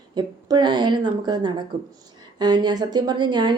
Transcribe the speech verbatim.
എപ്പോഴായാലും നമുക്കത് നടക്കും. ഞാൻ സത്യം പറഞ്ഞാൽ ഞാൻ